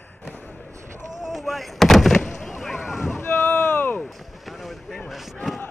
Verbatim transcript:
Oh my! No! I don't know where the thing went.